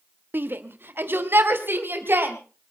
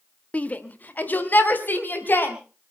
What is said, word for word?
leaving, and you'll never see me again.